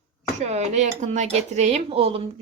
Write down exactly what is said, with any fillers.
Şöyle yakınına getireyim. Oğlum